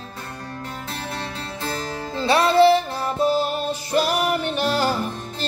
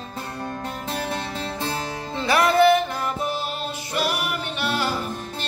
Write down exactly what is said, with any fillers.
ngale ngabo swamina